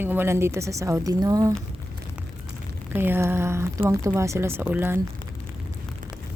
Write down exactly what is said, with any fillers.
Umulan dito sa Saudi, no? Kaya tuwang-tuwa sila sa ulan.